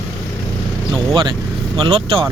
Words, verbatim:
หนูวะเนี่ยเหมือนรถจอด